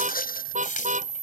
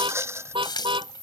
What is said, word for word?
(no speech)